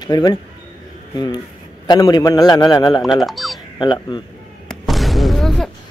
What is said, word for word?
Wait பண்ணு. ம் கண்ணு மூடி பண்ணு. நல்லா நல்லா நல்லா நல்லா நல்லா ம் ம்